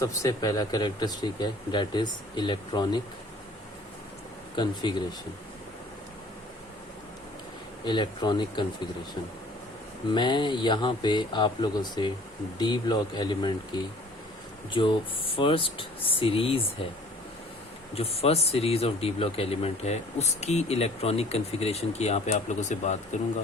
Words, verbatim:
सबसे पहला कैरेक्टरिस्टिक है that is electronic configuration. Electronic configuration मैं यहाँ पे आप लोगों से डी ब्लॉक एलिमेंट की जो फर्स्ट सीरीज़ है, जो first series of D block element है, उसकी इलेक्ट्रॉनिक कॉन्फ़िगरेशन की यहाँ पे आप लोगों से बात करूँगा।